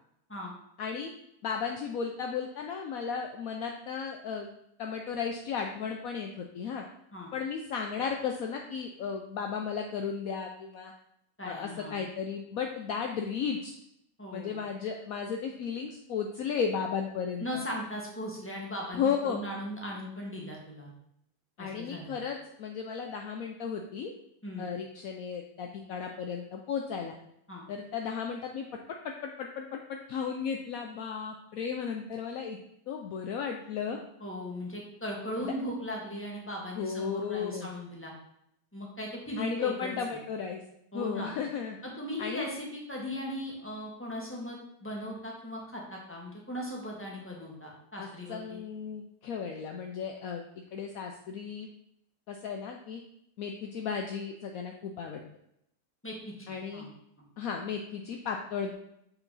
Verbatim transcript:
हां. आणि बाबांशी बोलता-बोलता ना मला मनातनं अ, टोमॅटो राईसची आठवण पण येत होती हां. हां. पण मी सांगणार कसं ना, की अ, बाबा मला करून द्या किंवा अ, काय? असं हां. काहीतरी. बट दॅट रीच्ड हो, म्हणजे हो. माझे माझे ते फीलिंग्स पोहचले बाबांपर्यंत. न सांगताच पोहोचले आणि बाबांनी हो. करून आणून आणून पण दिला तुला. आणि असं मी झालं. खरंच म्हणजे मला दहा मिनिटं होती अ, हं. रिक्षाने त्या ठिकाणापर्यंत पोहोचायला. हां. तर त्या दहा मिनिटात मी पटपट, पटपट, पटपट, पटपट खाऊन घेतला. बापरे! मग नंतर मला इतकं बरं वाटलं. हो, म्हणजे द कळकळून भूक लागली आणि बाबांनी समोर राईस हो. आणून दिला. मग काय ते फिलिंग आणि तो पण वेगळंच आहे. Tomato rice. हो हो. ना. मग तुम्ही ही आणि रेसिपी कधी आणि अ, कोणासोबत बनवता किंवा खाता का? म्हणजे कोणासोबत आणि बनवता? सासरी वगैरे? असंख्य वेळेला म्हणजे अ, इकडे सासरी कसं आहे ना, की मेथीची भाजी सगळ्यांना खूप आवडते. मेथीची. आणि हां, हां. हां, मेथीची पातळ